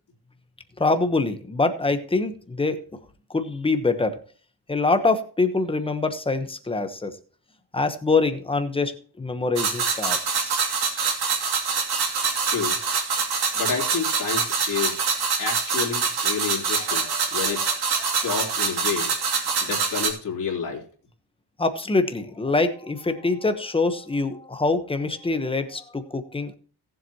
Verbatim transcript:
Probably, but I think they could be better. A lot of people remember science classes as boring on just memorizing facts. True, but I think science is actually really interesting when it's taught in a way that connects to real life. Absolutely. Like if a teacher shows you how chemistry relates to cooking